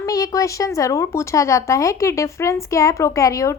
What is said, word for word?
में ये क्वेश्चन ज़रूर पूछा जाता है कि डिफरेंस क्या है प्रोकैरियोट्स